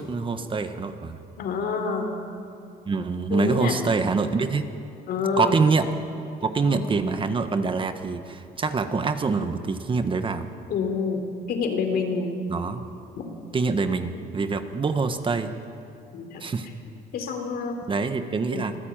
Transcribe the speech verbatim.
ừ, homestay Hà Nội mà. À, Ừ, mấy cái kinh nhận. homestay ở Hà Nội em biết hết. À, Có kinh nghiệm, có kinh nghiệm kể mà Hà Nội còn Đà Lạt thì chắc là cũng áp dụng được một tí kinh nghiệm đấy vào. ừ, kinh nghiệm để mình. Đó, kinh nghiệm đời mình vì việc book homestay. Thế xong ờ, đấy thì tớ nghĩ là